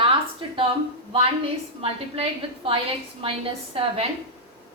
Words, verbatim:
Last term one is multiplied with five x minus seven.